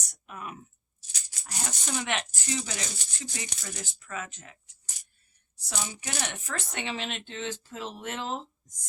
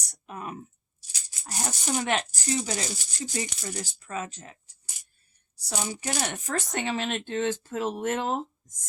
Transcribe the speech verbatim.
Um, I have some of that too, but it was too big for this project. So I'm gonna, the first thing I'm gonna do is put a little